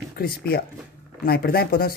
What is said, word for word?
கிறிஸ்பியாக. நான் இப்படி தான் எப்போதும்